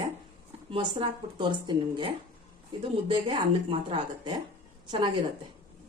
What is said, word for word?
ಮೊಸರು ಹಾಕ್ಬಿಟ್ಟು ತೋರಿಸ್ತೀನಿ ನಿಮಗೆ. ಇದು ಮುದ್ದೆಗೆ ಅನ್ನಕ್ಕೆ ಮಾತ್ರ ಆಗುತ್ತೆ, ಚೆನ್ನಾಗಿರುತ್ತೆ.